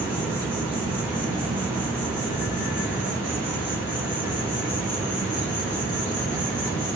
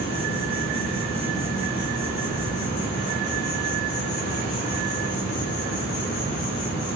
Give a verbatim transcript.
(no speech)